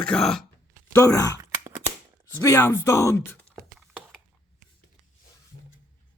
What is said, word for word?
Taka. Dobra. Zwijam stąd.